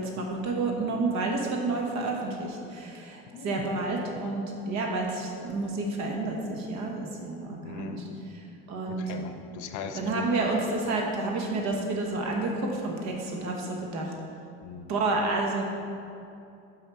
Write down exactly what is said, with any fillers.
jetzt mal runtergenommen, weil es wird neu veröffentlicht. Sehr bald und ja, weil Musik verändert sich, ja, das ist ja organisch. Und okay. Das heißt, dann haben wir uns das halt, da habe ich mir das wieder so angeguckt vom Text und habe so gedacht, boah, also